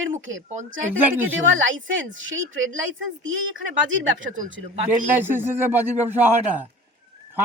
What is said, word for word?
মুখে পঞ্চায়েত থেকে দেওয়া লাইসেন্স, সেই ট্রেড লাইসেন্স দিয়েই এখানে বাজির ব্যবসা চলছিল। ট্রেড লাইসেন্সে বাজির ব্যবসা হয় না।